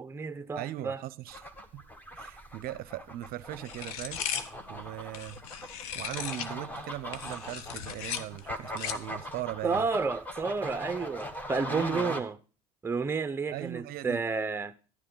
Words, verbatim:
الاغنيه دي ايوه تحفه. حصل. جا- ف- مفرفشه كده فاهم. و... وعامل دويت كده مع واحده مش عارف جزائريه ولا مش فاكر اسمها ايه، ستاره باين. ساره ساره ايوه، في البوم روما، الاغنيه اللي هي ايوه كانت هي دي. آه،